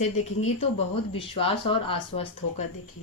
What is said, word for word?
देखेंगी तो बहुत विश्वास और आश्वस्त होकर देखेंगी।